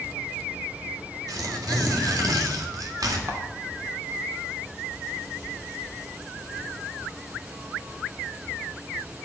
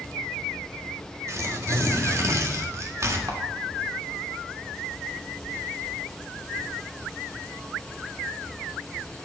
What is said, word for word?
(no speech)